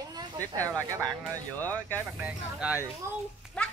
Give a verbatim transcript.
Tiếp theo là cái bạn giữa cái bạc đen này. Đây.